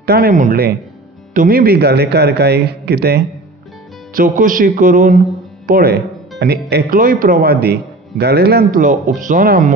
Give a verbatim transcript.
ताणें म्हणलें, तुमी बी गालेकार काय कितें? चवकशी करून पळय आनी एकलोय प्रवादी गालेल्यांतलो उपसो ना